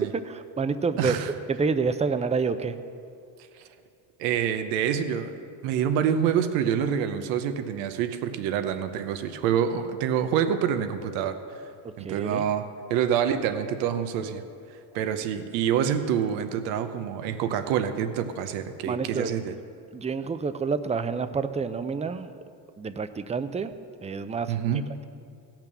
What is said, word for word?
Manito, pero ¿qué te llegaste a ganar ahí o qué? Eh, de eso yo me dieron varios juegos, pero yo los regalé a un socio que tenía Switch porque yo la verdad no tengo Switch. Juego, tengo juego, pero en el computador. Ok. Entonces no, yo los daba literalmente todos a un socio. Pero sí, y vos en tu, en tu trabajo como en Coca-Cola, ¿qué te tocó hacer? ¿Qué, qué se Manito, hace de? yo en Coca-Cola trabajé en la parte de nómina de practicante, es más, mi Ujú.